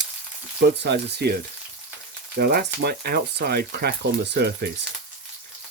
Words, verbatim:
both sides are seared. Now that's my outside crack on the surface.